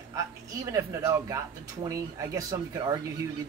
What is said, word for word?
I, even if Nadal got the twenty, I guess some could argue he would be